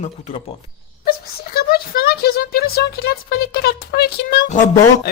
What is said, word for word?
na cultura pop. Mas você acabou de falar que os vampiros são criados por literatura e que não... Cala a boca!